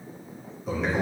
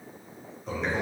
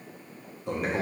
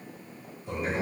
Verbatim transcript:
donde